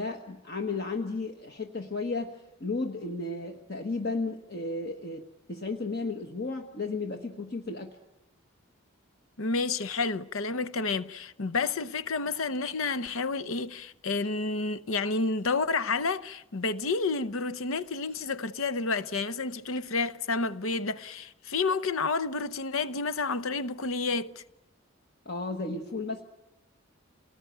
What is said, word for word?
عامل عندي حته شويه لود ان تقريبا تسعين في المية من الاسبوع لازم يبقى فيه بروتين في الاكل. ماشي، حلو كلامك تمام. بس الفكرة مثلا ان احنا هنحاول ايه ان يعني ندور على بديل للبروتينات اللي انت ذكرتيها دلوقتي. يعني مثلا انت بتقولي فراخ، سمك، بيض، في ممكن نعوض البروتينات دي مثلا عن طريق البقوليات. اه زي الفول مثلا.